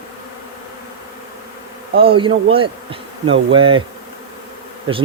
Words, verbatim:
Oh, you know what? No way.